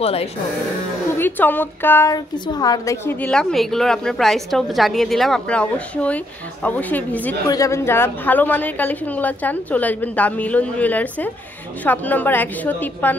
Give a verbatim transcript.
গলায় সহ খুবই চমৎকার কিছু হার দেখিয়ে দিলাম, এগুলোর আপনার প্রাইসটাও জানিয়ে দিলাম। আপনারা অবশ্যই অবশ্যই ভিজিট করে যাবেন, যারা ভালো মানের কালেকশনগুলো চান চলে আসবেন দা মিলন জুয়েলার্সে, শপ নম্বর একশো তিপ্পান্ন